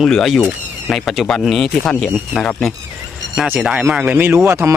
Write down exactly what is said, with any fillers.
เหลืออยู่ในปัจจุบันนี้ที่ท่านเห็นนะครับนี่น่าเสียดายมากเลยไม่รู้ว่าทำไม